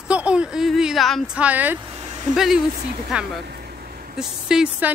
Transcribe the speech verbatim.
It's not only that I'm tired, I can barely even see the camera. It's so sunny.